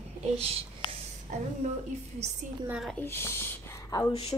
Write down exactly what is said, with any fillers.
ish. I don't know if you see it, Mara ish. I will show